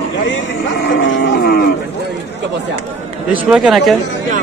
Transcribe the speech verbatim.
Yayinlik bak. Ko'p bo'lyapti. Eshik ekan aka.